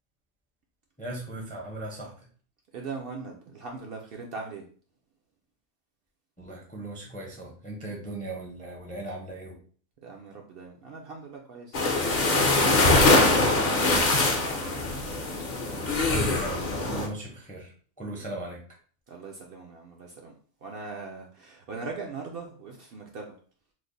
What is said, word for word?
يا سويف، عامل ايه يا صاحبي؟ ايه ده يا مهند؟ الحمد لله بخير، انت عامل ايه؟ والله كله ماشي كويس اهو. انت إيه الدنيا وال- والعيلة عاملة ايه؟ يا عم يا رب دايما، انا الحمد لله كويس. يا رب كله ماشي بخير، كله سلام عليك. الله يسلمهم يا عم، الله يسلمهم. وانا وانا راجع النهارده وقفت في المكتبه،